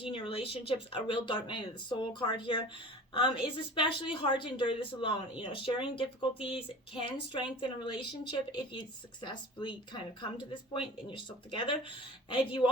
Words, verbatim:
in your relationships. A real dark night of the soul card here. Um, it's especially hard to endure this alone. You know, sharing difficulties can strengthen a relationship if you successfully kind of come to this point and you're still together. And if you